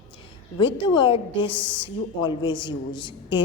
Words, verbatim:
With the word this you always use